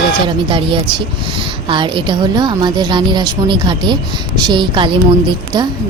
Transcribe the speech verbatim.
আর আমি দাঁড়িয়ে আছি। আর এটা হলো আমাদের রানী রাসমণি ঘাটের সেই কালী মন্দিরটা,